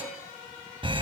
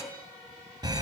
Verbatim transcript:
(no speech)